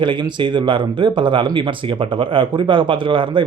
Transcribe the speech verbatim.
களையும் செய்துள்ளார் என்று பலராலும் விமர்சிக்கப்பட்டவர். குறிப்பாக பார்த்தீர்களாக இருந்தால்